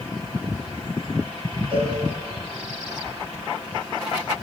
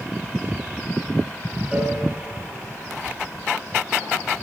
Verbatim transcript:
(no speech)